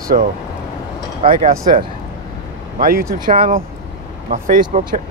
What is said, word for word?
So, like I said, my YouTube channel, my Facebook channel,